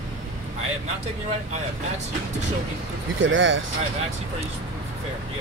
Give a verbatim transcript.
I have not taken you right. I have asked you to show me. You can ask. I have asked you for you to be fair. You